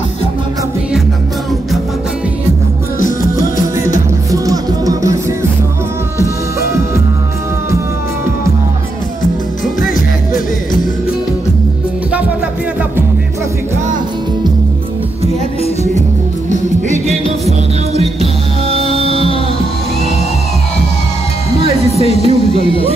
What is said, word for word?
Toma tapinha, tapão, tapa, tapinha, tapão. Quando me dá uma sua, toma mais sensual. Não tem jeito, bebê. Tapa, tapinha, tapão, vem pra ficar. E é desse jeito. E quem gostou não gritar. Mais de cem mil visualizações.